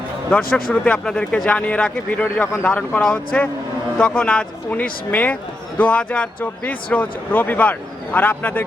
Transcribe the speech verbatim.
দর্শক, শুরুতে আপনাদেরকে জানিয়ে রাখি, ভিডিওটি যখন ধারণ করা হচ্ছে তখন আজ উনিশ মে দু হাজার চব্বিশ রোজ রবিবার। আর আপনাদের